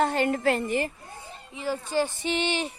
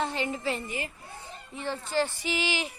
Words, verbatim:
ఎండిపోయింది. ఇది వచ్చేసి